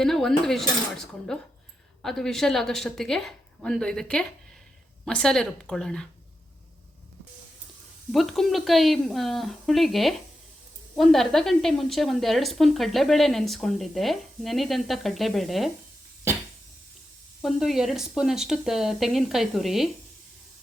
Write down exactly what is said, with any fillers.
ಇದನ್ನು ಒಂದು ವಿಷಲ್ ಮಾಡಿಸ್ಕೊಂಡು ಅದು ವಿಷಲ್ ಆಗೋಷ್ಟೊತ್ತಿಗೆ ಒಂದು ಇದಕ್ಕೆ ಮಸಾಲೆ ರುಬ್ಕೊಳ್ಳೋಣ. ಬೂದ್ಕುಂಬಳಕಾಯಿ ಹುಳಿಗೆ ಒಂದು ಅರ್ಧ ಗಂಟೆ ಮುಂಚೆ ಒಂದು ಎರಡು ಸ್ಪೂನ್ ಕಡಲೆಬೇಳೆ ನೆನೆಸ್ಕೊಂಡಿದ್ದೆ. ನೆನೆದಂಥ ಕಡಲೆಬೇಳೆ, ಒಂದು ಎರಡು ಸ್ಪೂನಷ್ಟು ತೆಂಗಿನಕಾಯಿ ತುರಿ,